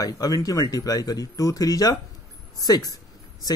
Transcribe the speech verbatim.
Five. अब इनकी multiply करी, टू थ्री जा सिक्स,